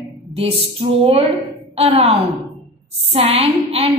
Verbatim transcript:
They strolled around, sang and